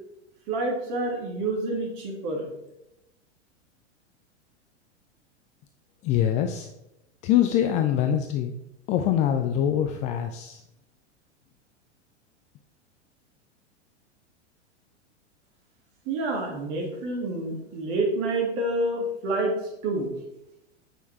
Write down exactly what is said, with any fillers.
Flights are usually cheaper. Yes, Tuesday and Wednesday often have lower fares. Yeah, Netflix, late night uh, flights too.